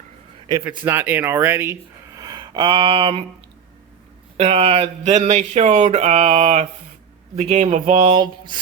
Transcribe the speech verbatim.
if it's not in already. Um, uh, then they showed uh, the game Evolve